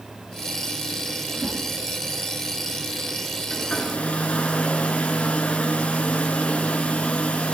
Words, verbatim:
(no speech)